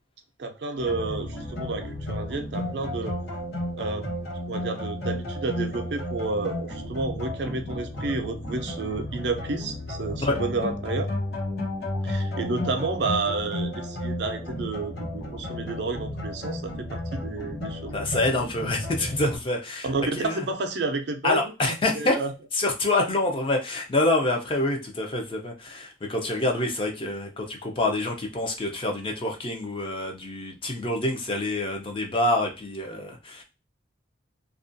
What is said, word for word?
Tu as plein de justement dans la culture indienne, tu as plein de, heu, on va dire de d'habitudes à développer pour, heu, pour justement recalmer ton esprit et retrouver ce inner peace, ce ce Ouais. bonheur intérieur et notamment, bah, heu, essayer d'arrêter de de consommer des drogues dans tous les sens, ça fait partie des des choses. Bah, ça aide un peu, ouais, tout à fait. En OK. Angleterre, c'est pas facile avec les Alors, peines, mais heu surtout à Londres, mais non, non, mais après, oui, tout à fait, tout à fait. Mais quand tu regardes, oui, c'est vrai que quand tu compares à des gens qui pensent que de faire du networking ou heu, du team building, c'est aller, heu, dans des bars et puis, heu